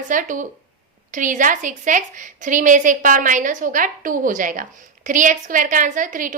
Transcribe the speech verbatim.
Answer to three ज़ा six x, three में से एक पावर माइनस होगा टू हो जाएगा। थ्री एक्स स्क्वायर का आंसर थ्री टू